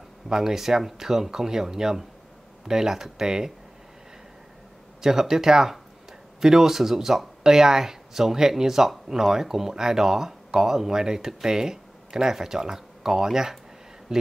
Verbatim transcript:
và người xem thường không hiểu nhầm. Đây là thực tế. Trường hợp tiếp theo, video sử dụng giọng a i giống hệt như giọng nói của một ai đó có ở ngoài đời thực tế. Cái này phải chọn là có nha.